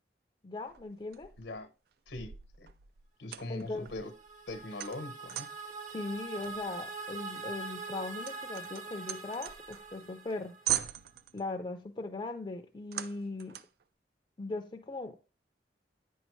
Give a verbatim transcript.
¿Ya? ¿Me entiendes? Ya, sí, sí. Es como Entonces, súper tecnológico, ¿no? sí, o sea, el, el trabajo investigativo que hay detrás uf, es súper, la verdad, súper grande. Y yo estoy como